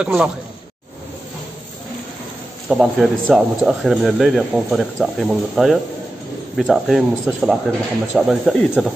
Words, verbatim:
جزاكم الله خير. طبعا في هذه الساعة المتأخرة من الليل يقوم فريق التعقيم والوقاية بتعقيم مستشفى العقيد محمد شعباني في أي تدخل